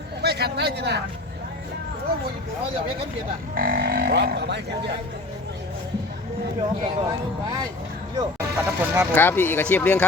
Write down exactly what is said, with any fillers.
ไม่ขัดได้จีน่ะโอ้โหเขาจะไม่ขัดเบียดอ่ะพร้อมต่อไปเชียร์เดียวไปเดี๋ยวปัตตพลครับครับอีกอาชีพเลี้ยงครับ